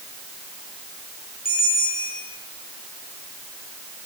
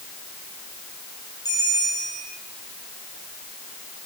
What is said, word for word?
(no speech)